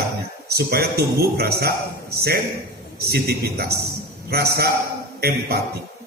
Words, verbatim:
supaya tumbuh rasa sensitivitas, rasa empati.